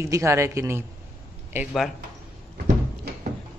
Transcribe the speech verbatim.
दिखा रहा है कि नहीं, एक बार